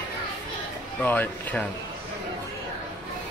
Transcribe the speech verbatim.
Right, can.